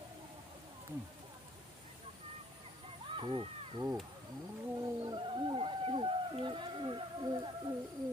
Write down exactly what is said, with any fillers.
Tuh, tuh.